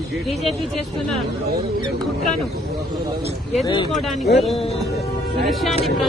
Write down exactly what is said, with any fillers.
BJP చేస్తున్న కుట్రను ఎదుర్కోవడానికి ఈ విషయాన్ని